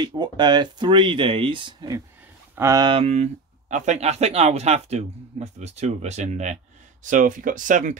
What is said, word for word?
uh, three days. Um, I think I think I would have to if there was two of us in there. So if you've got seven